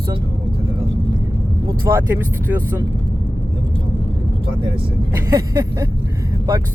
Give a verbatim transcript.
Mutfağı temiz tutuyorsun. Ne mutfağı? Mutfağı neresi? Bak